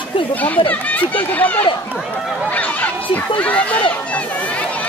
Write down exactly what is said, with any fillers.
しっかりと頑張れしっかりと頑張れしっかりと頑張れ